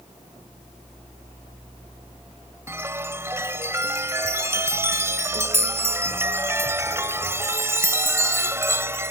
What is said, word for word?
(no speech)